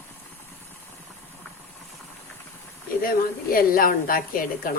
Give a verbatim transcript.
ഇതേമാതിരി എല്ലാം ഉണ്ടാക്കിയെടുക്കണം.